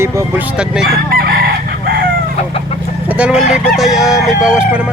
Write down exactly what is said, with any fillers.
Bubble stag na ito. Sa dalawang libo tayo uh, may bawas pa naman.